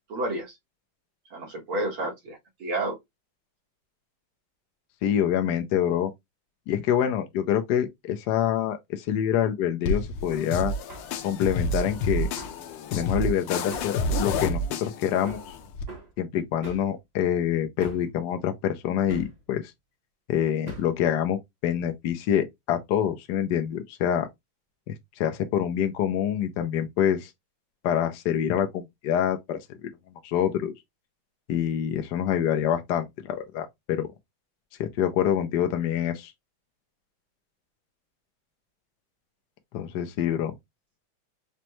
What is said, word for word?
tú lo harías. O sea, no se puede, o sea, serías castigado. Sí, obviamente, bro. Y es que, bueno, yo creo que esa, ese libre albedrío se podría complementar en que tenemos la libertad de hacer lo que nosotros queramos, siempre y cuando no eh, perjudiquemos a otras personas y pues eh, lo que hagamos beneficie a todos, ¿sí me entiendes? O sea, es- se hace por un bien común y también pues para servir a la comunidad, para servirnos a nosotros y eso nos ayudaría bastante, la verdad. Pero sí estoy de acuerdo contigo también en eso. Entonces sí, bro.